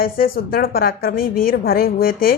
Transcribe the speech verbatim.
ऐसे सुदृढ़ पराक्रमी वीर भरे हुए थे